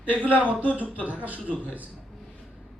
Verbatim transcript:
এগুলোর মধ্যেও যুক্ত থাকার সুযোগ হয়েছে।